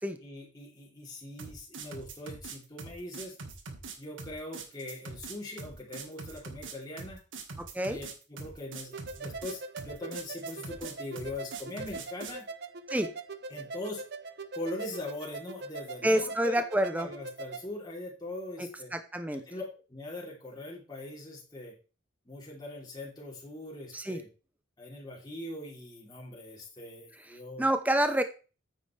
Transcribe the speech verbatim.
Sí. Y, y, y, y sí, sí me gustó. Si tú me dices, yo creo que el sushi, aunque también me gusta la comida italiana, okay. eh, yo creo que después, yo también siempre estoy contigo. Yo, es comida mexicana, sí. en todos colores y sabores, ¿no? Desde el Estoy norte de acuerdo. hasta el sur, hay de todo. Este, Exactamente. tengo la oportunidad de recorrer el país, este, mucho andar en el centro, sur, Sí. este, ahí en el Bajío, y no, hombre, este, yo, No, cada, re-